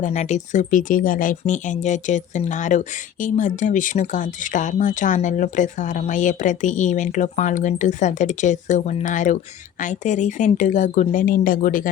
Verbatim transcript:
నటిస్తూ బిజీగా లైఫ్ని ఎంజాయ్ చేస్తున్నారు. ఈ మధ్య విష్ణుకాంత్ స్టార్ మా ఛానల్లో ప్రసారం అయ్యే ప్రతి ఈవెంట్లో పాల్గొంటూ సందడి చేస్తూ ఉన్నారు. అయితే రీసెంట్గా గుండె నిండా గుడిగంట